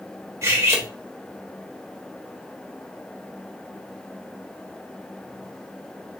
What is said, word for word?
(no speech)